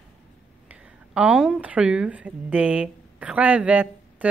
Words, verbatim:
On trouve des crevettes.